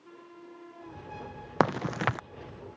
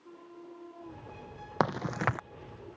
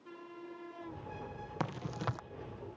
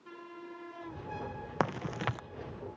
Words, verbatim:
(no speech)